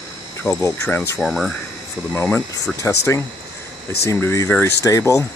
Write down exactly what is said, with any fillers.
twelve volt transformer for the moment for testing. They seem to be very stable.